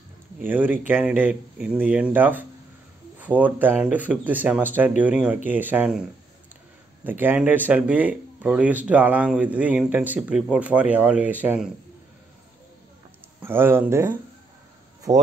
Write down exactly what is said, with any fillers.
every candidate in the end of fourth and fifth semester during vacation. The candidate shall be produced along with the internship report for evaluation. அதாவது வந்து